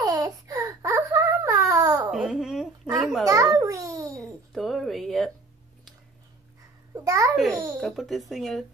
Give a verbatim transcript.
Yes, a Homo. Mm-hmm. Nemo. Dory. Dory, yep. Dory. Here, go put this in your